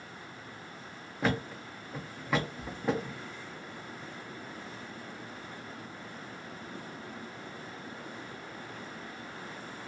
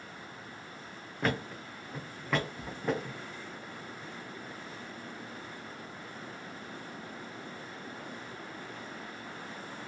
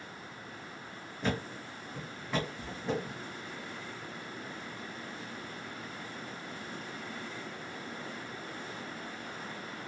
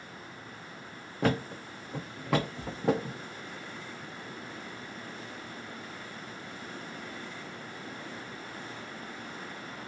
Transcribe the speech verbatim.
(no speech)